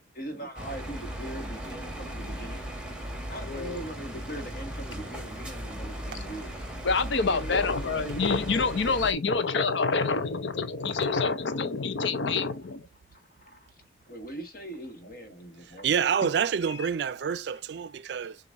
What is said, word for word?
Is it not hard to declare the income from the beginning? Not only when they declare the income from the beginning, but I'm thinking about Venom, bro. You you don't you don't like you don't trailer how Venom you can take a piece of himself and still mutate big. Wait, what did you say? It was weird when you just yeah, I was actually gonna bring that verse up to him because